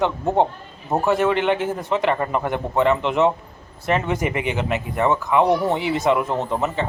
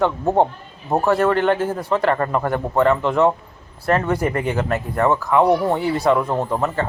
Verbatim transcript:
તો બપોર ભૂખ જ એવડી લાગી છે તો સોતરા કાઢ નાખે છે બપોરે. આમ તો જો સેન્ડવિચ ભેગી કરી નાખી છે. હવે ખાવું હું એ વિચારું છું હું તો. મને કે